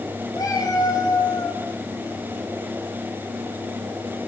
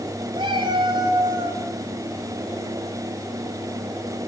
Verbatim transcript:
(no speech)